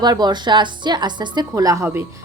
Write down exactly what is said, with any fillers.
আবার বর্ষা আসছে, আস্তে আস্তে খোলা হবে।